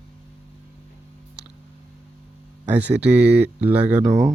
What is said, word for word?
ICT লাগানো